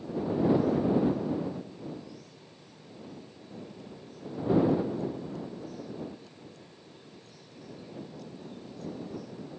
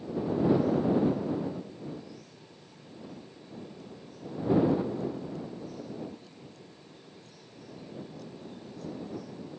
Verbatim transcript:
(no speech)